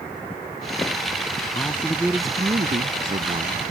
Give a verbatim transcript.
All for the good of the community, said John.